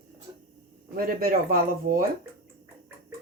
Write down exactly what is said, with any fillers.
Wyryby rowa lovoj.